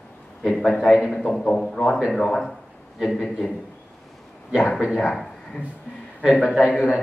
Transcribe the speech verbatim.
เหตุปัจจัยนี่มันตรงๆร้อนเป็นร้อนเย็นเป็นเย็นอยากเป็นอยากเหตุปัจจัยคืออะไร